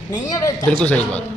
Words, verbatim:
नहीं है बेटा। बिल्कुल सही बात।